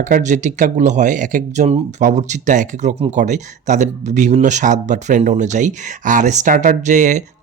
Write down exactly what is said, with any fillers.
ঢাকার যে টিক্কাগুলো হয় এক একজন বাবুর্চিটা এক এক রকম করে তাদের বিভিন্ন স্বাদ বা ট্রেন্ড অনুযায়ী। আর স্টার্টার যে